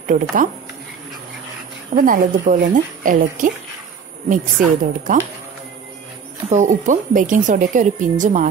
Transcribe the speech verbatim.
ഇട്ട് കൊടുക്കാം. അപ്പോൾ നല്ലതുപോലെ ഒന്ന് ഇളക്കി മിക്സ് ചെയ്ത് കൊടുക്കാം. അപ്പോൾ ഉപ്പും ബേക്കിംഗ് സോഡയൊക്കെ ഒരു പിഞ്ച് മാത്രം